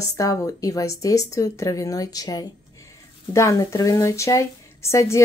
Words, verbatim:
составу и воздействию травяной чай. Данный травяной чай содержит